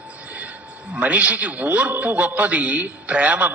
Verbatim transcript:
మనిషికి ఓర్పు గొప్పది, ప్రేమ